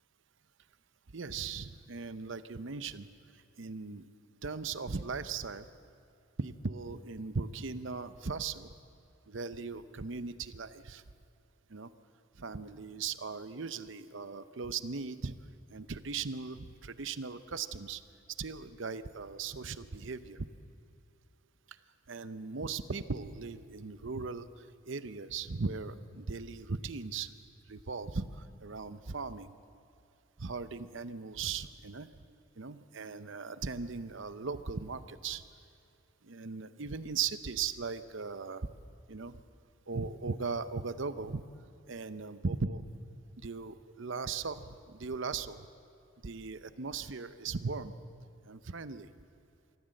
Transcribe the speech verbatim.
Yes, and like you mentioned, in terms of lifestyle, people in Burkina Faso value community life. You know, families are usually uh, close knit, and traditional traditional customs still guide uh, social behavior. And most people live in rural areas where daily routines revolve around farming, herding animals, you know, you know, and uh, attending uh, local markets. And even in cities like, uh, you know, O- Oga, Ogadogo and uh, Bobo Dioulasso, Dioulasso, the atmosphere is warm and friendly.